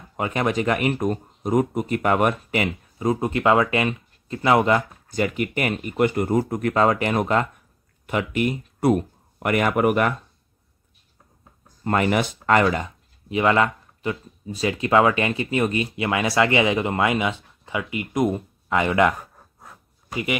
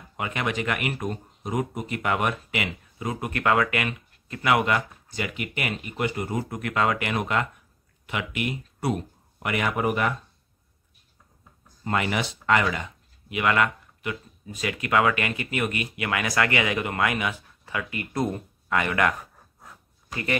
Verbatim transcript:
और क्या बचेगा इंटू रूट टू की पावर टेन। रूट टू की पावर टेन कितना होगा, जेड की ten equal to root two की पावर टेन होगा थर्टी टू और यहाँ पर होगा माइनस आयोडा ये वाला, तो जेड की पावर टेन कितनी होगी, ये माइनस आगे आ जाएगा तो माइनस थर्टी टू आयोडा। ठीक है,